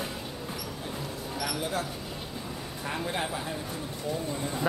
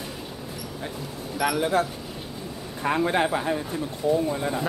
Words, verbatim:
ดันแล้วก็ค้างไว้ได้ป่ะให้ที่มันโค้งไว้แล้วนะ